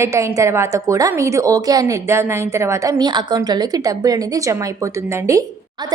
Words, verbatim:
Set అయిన తర్వాత కూడా మీది ఓకే అని నిర్ధారణ అయిన తర్వాత మీ అకౌంట్లలోకి డబ్బులు అనేది జమ అయిపోతుందండి.